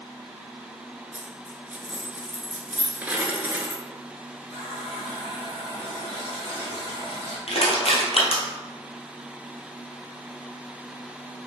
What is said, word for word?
(no speech)